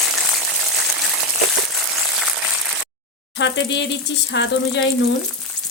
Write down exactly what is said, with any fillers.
সাথে দিয়ে দিচ্ছি স্বাদ অনুযায়ী নুন।